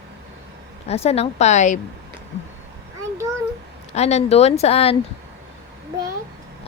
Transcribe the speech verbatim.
Asan ang five? Andun. Ah, nandun? Saan? Bed.